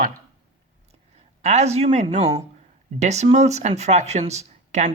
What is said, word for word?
As you may know, decimals and fractions can